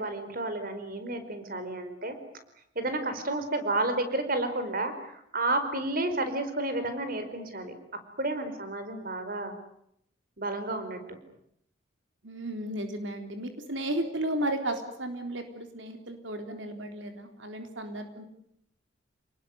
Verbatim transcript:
వాళ్ళ ఇంట్లో వాళ్ళు గానీ ఏం నేర్పించాలి అంటే, ఏదైనా కష్టం వస్తే వాళ్ళ దగ్గరికెళ్ళకుండా, ఆ పిల్లే సరి చేసుకునే విధంగా నేర్పించాలి. అప్పుడే మన సమాజం బాగా బలంగా ఉన్నట్టు. హ్మ్. నిజమే అండి. మీకు స్నేహితులు మరి కష్ట సమయంలో ఎప్పుడు స్నేహితులు తోడుగా నిలబడలేదా? అలాంటి సందర్భం?